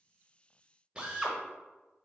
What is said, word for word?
(no speech)